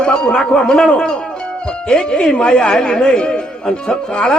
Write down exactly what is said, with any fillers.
બાપુ રાખવા મંડાણો એક માયા હાલી નહીં અને કાળા